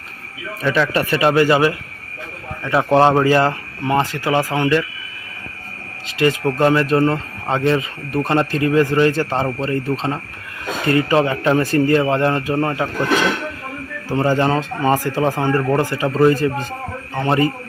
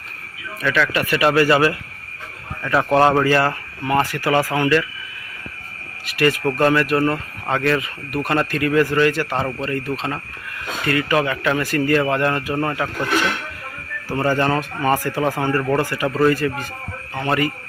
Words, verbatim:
এটা একটা সেটআপে যাবে। এটা কলাবেড়িয়া মা শীতলা সাউন্ডের স্টেজ প্রোগ্রামের জন্য আগের দুখানা থ্রি বেস রয়েছে, তার উপরে এই দুখানা থ্রি টপ একটা মেশিন দিয়ে বাজানোর জন্য এটা করছে। তোমরা জানো মা শীতলা সাউন্ডের বড় সেটআপ রয়েছে আমারই